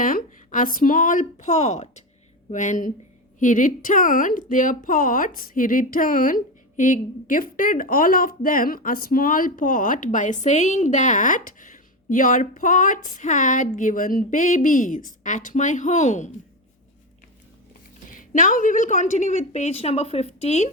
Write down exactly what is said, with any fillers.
a small pot. When he returned their pots, he returned, he gifted all of them a small pot by saying that your pots had given babies at my home. Now we will continue with page number fifteen.